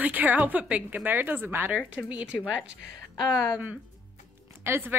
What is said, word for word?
I don't care, I'll put pink in there, it doesn't matter to me too much. Um, and it's very